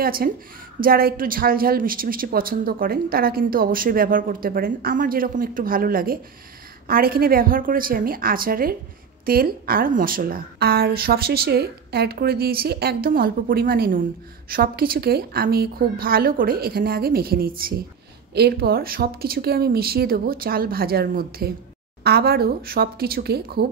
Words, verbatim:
আছেন যারা একটু ঝাল ঝাল মিষ্টি মিষ্টি পছন্দ করেন তারা কিন্তু অবশ্যই ব্যবহার করতে পারেন। আমার যেরকম একটু ভালো লাগে। আর এখানে ব্যবহার করেছি আমি আচারের তেল আর মশলা, আর সবশেষে অ্যাড করে দিয়েছি একদম অল্প পরিমাণে নুন। সব কিছুকে আমি খুব ভালো করে এখানে আগে মেখে নিচ্ছি। এরপর সব কিছুকে আমি মিশিয়ে দেবো চাল ভাজার মধ্যে। আবারও সব কিছুকে খুব